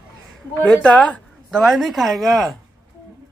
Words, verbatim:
बेटा दवाई नहीं खाएगा?